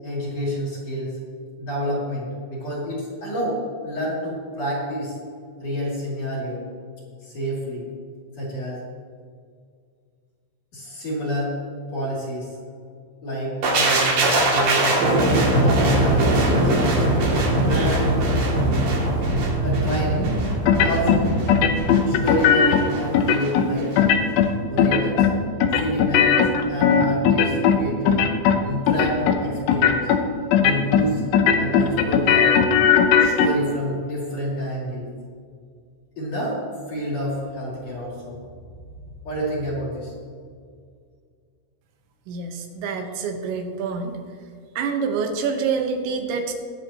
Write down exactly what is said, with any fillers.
education skills development because it's allow learn to practice real scenario safely, such as similar policies like the training also storytelling and creative writing, writers, cinemators, and artists create an interactive experience. They use and explore the story from different angles in the field of healthcare also. What do you think about this? Yes, that's a great point. And virtual reality, that's